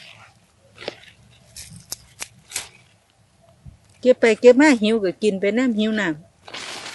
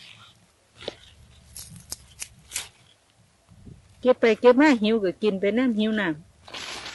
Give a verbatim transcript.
เก็บไปเก็บมาหิวก็กินไปน้ำหิวน้ำ